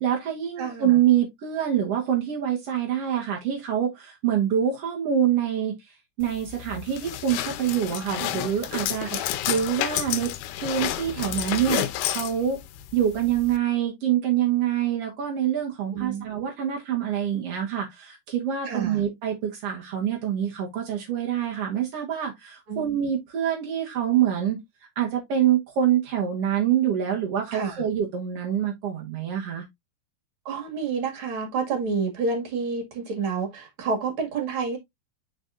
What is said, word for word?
แล้วถ้ายิ่งค่คุณะมีเพื่อนหรือว่าคนที่ไว้ใจได้อะค่ะที่เขาเหมือนรู้ข้อมูลในในสถานที่ที่คุณเข้าไปอยู่อะค่ะหรืออาจจะรู้ว่าในพื้นที่แถวนั้นเนี่ยเขาอยู่กันยังไงกินกันยังไงแล้วก็ในเรื่องของอืภาษามวัฒนธรรมอะไรอย่างเงี้ยค่ะคิดว่าตรงนี้ค่ะไปปรึกษาเขาเนี่ยตรงนี้เขาก็จะช่วยได้ค่ะไม่ทราบว่าอืคุณมีมเพื่อนที่เขาเหมือนอาจจะเป็นคนแถวนั้นอยู่แล้วหรือว่าเขาเคยค่ะ อยู่ตรงนั้นมาก่อนไหมอะคะก็มีนะคะก็จะมีเพื่อนที่จริงๆแล้วเขาก็เป็นคนไทย